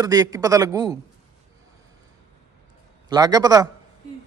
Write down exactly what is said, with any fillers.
ਦੇਖ ਕੇ ਪਤਾ ਲੱਗੂ। ਲੱਗ ਗਿਆ ਪਤਾ?